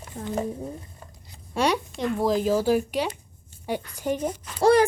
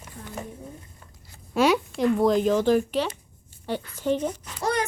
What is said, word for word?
아니고. 에? 이거 뭐야? 여덟 개? 아니, 세 개? 어, 야,